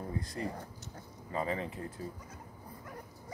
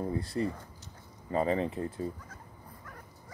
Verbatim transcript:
Holy see. No, that ain't K two.